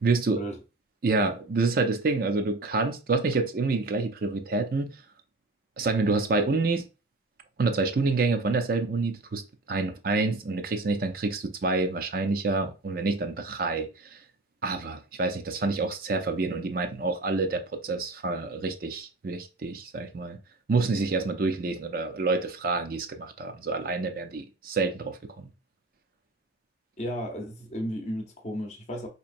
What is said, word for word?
wirst du, Blöd. ja, das ist halt das Ding. Also du kannst, du hast nicht jetzt irgendwie die gleichen Prioritäten. Sagen wir, du hast zwei Unis oder zwei Studiengänge von derselben Uni, du tust einen auf eins und du kriegst nicht, dann kriegst du zwei wahrscheinlicher und wenn nicht, dann drei. Aber ich weiß nicht, das fand ich auch sehr verwirrend und die meinten auch alle, der Prozess war richtig wichtig, sag ich mal. Mussten sie sich erstmal durchlesen oder Leute fragen, die es gemacht haben. So alleine wären die selten drauf gekommen. Ja, es ist irgendwie übelst komisch. Ich weiß auch,